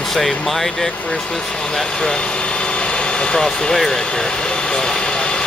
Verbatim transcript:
Say my deck, for instance, on that truck across the way right there. So,